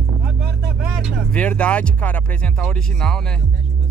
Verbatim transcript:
Verdade, cara, apresentar original, né?